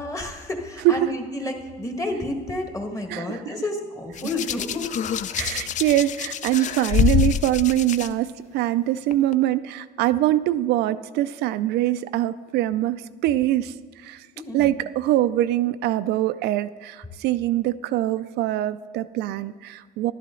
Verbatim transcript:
And we'll be like, did I did that? Oh my god, this is awful too. Yes, and finally, for my last fantasy moment, I want to watch the sunrise uh, from uh, space, like hovering above Earth, seeing the curve of the planet.